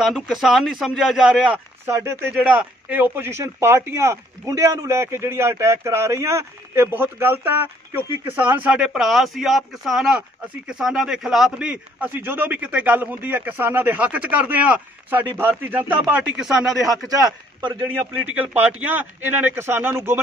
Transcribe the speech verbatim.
ਸਾਨੂੰ ਕਿਸਾਨ ਨਹੀਂ ਸਮਝਿਆ ਜਾ ਰਿਹਾ। ਸਾਡੇ ਤੇ ਜਿਹੜਾ ਇਹ ਓਪੋਜੀਸ਼ਨ ਪਾਰਟੀਆਂ ਗੁੰਡਿਆਂ ਨੂੰ ਲੈ ਕੇ ਜਿਹੜੀ ਅਟੈਕ ਕਰਾ ਰਹੀਆਂ, ਇਹ ਬਹੁਤ ਗਲਤ ਹੈ। ਕਿਉਂਕਿ ਕਿਸਾਨ ਸਾਡੇ ਭਰਾ, ਅਸੀਂ ਆਪ ਕਿਸਾਨ ਆ, ਅਸੀਂ ਕਿਸਾਨਾਂ ਦੇ ਖਿਲਾਫ ਨਹੀਂ। ਅਸੀਂ ਜਦੋਂ ਵੀ ਕਿਤੇ ਗੱਲ ਹੁੰਦੀ ਹੈ ਕਿਸਾਨਾਂ ਦੇ ਹੱਕ 'ਚ ਕਰਦੇ ਹਾਂ। ਸਾਡੀ ਭਾਰਤੀ ਜਨਤਾ ਪਾਰਟੀ ਕਿਸਾਨਾਂ ਦੇ ਹੱਕ 'ਚ ਹੈ, ਪਰ ਜਿਹੜੀਆਂ ਪੋਲੀਟੀਕਲ ਪਾਰਟੀਆਂ ਇਹਨਾਂ ਨੇ ਕਿਸਾਨਾਂ ਨੂੰ ਗੁੰਮ